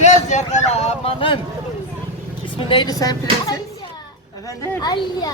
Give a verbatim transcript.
Biraz yakala amanın. İsmin neydi sen prenses? Efendim? Alya.